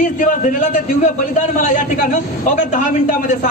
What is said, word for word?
तीस दिवस झालेला ते दिव्य बलिदान मला या ठिकाणी अवघ्या दहा मिनिटांमध्ये